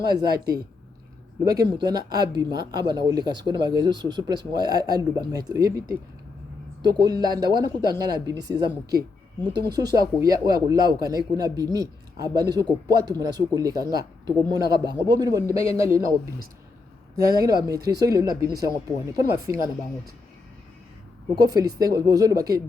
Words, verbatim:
ngazate loba ke mutwana abima abana koleka sikona ba réseaux sociaux presque moi a loba mettre yebite to ko landa wana kutangana bimi siza muke mutu mususu akoya oya kolawo kana ikuna bimi abani soko poatu mona soko lekanga to ko mona ka bango bo bino ndi benge ngale na obimisa nyanyangi ba maîtrise so ile na bimisa ngo pone pona mafinga na bango ti ko féliciter bozo loba ke